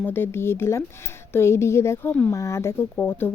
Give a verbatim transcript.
মধ্যে দিয়ে দিলাম। তো এইদিকে দেখো মা দেখো কত